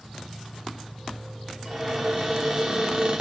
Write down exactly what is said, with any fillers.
(no speech)